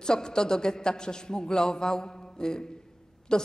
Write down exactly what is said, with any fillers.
Co kto do getta przeszmuglował,